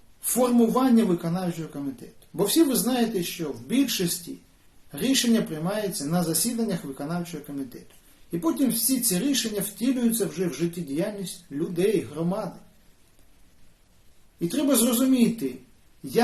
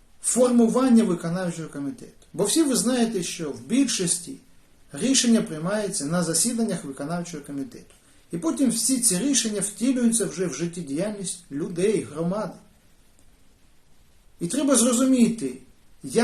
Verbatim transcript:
формування виконавчого комітету. Бо всі ви знаєте, що в більшості рішення приймаються на засіданнях виконавчого комітету. І потім всі ці рішення втілюються вже в життєдіяльність людей, громади. І треба зрозуміти,